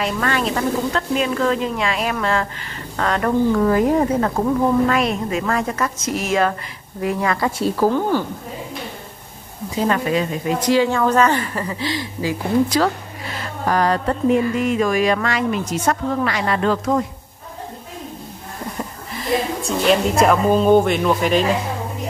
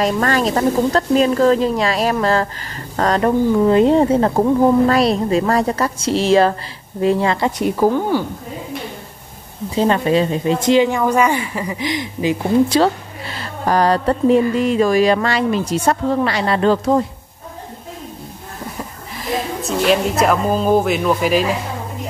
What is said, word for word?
Ngày mai người ta mới cúng tất niên cơ, nhưng nhà em à, à, đông người ấy, thế là cúng hôm nay để mai cho các chị à, về nhà các chị cúng. Thế là phải phải phải chia nhau ra để cúng trước à, tất niên đi, rồi mai mình chỉ sắp hương lại là được thôi. Chị em đi chợ mua ngô về luộc cái đấy này.